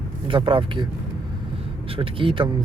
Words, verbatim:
заправки швидкі там.